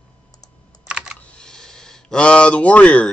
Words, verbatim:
Uh, the Warriors.